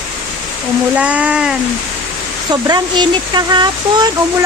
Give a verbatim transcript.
Umulan. Sobrang init kahapon. Umulan.